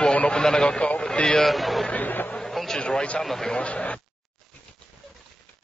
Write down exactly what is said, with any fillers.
Warming up, and then I got caught with the uh, punches right hand, I think it was.